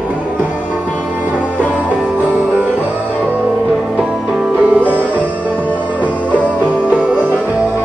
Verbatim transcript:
(no speech)